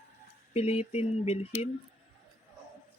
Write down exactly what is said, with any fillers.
pilitin bilhin.